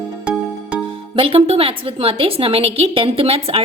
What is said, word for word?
Welcome to maths with Madhesh. நம்ம இன்னைக்கு tenth maths